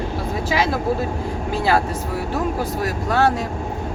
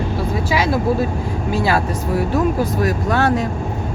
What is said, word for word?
то, звичайно, будуть міняти свою думку, свої плани.